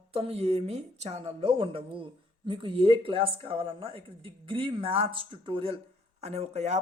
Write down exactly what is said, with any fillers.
మొత్తం ఏమీ ఛానల్లో ఉండవు. మీకు ఏ క్లాస్ కావాలన్నా ఇక్కడ డిగ్రీ మ్యాథ్స్ ట్యుటోరియల్ అనే ఒక యాప్